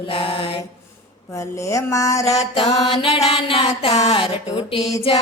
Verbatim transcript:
ભલે મારા તનડાના તાર તૂટી જાય.